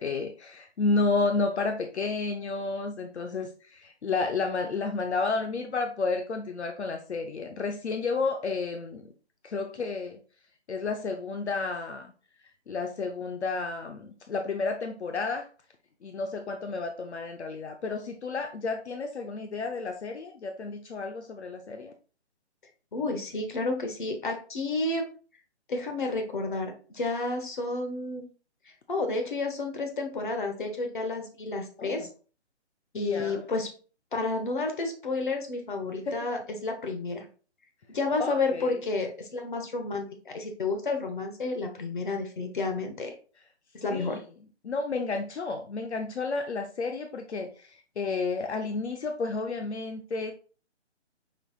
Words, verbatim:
eh, no no para pequeños, entonces la la ma las mandaba a dormir para poder continuar con la serie. Recién llevo, em, creo que es la segunda la segunda, mm, la primera temporada y no sé cuánto me va a tomar en realidad. Pero si tú la ¿ya tienes alguna idea de la serie? ¿Ya te han dicho algo sobre la serie? Uy, sí, claro que sí. Aquí, déjame recordar, ya son oh, de hecho, ya son tres temporadas. De hecho, ya las vi las Oh, tres. Y, ya. pues, para no darte spoilers, mi favorita es la primera. Ya vas a ver por Okey. qué, es la más romántica, y si te gusta el romance, la primera definitivamente es la mejor. Sí, no, me enganchó, me enganchó la la serie porque, eh, al inicio, pues, obviamente